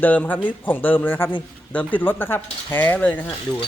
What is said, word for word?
เดิมครับนี่ของเดิมเลยนะครับนี่เดิมติดรถนะครับแท้เลยนะฮะดู